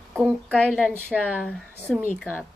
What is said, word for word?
kung kailan siya sumikat.